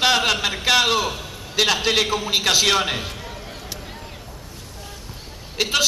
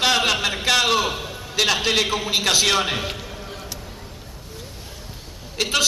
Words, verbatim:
al mercado de las telecomunicaciones. Entonces